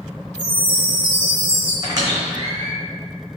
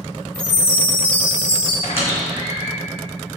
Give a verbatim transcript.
(no speech)